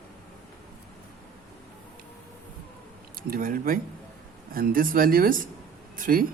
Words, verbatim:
divided by, and this value is three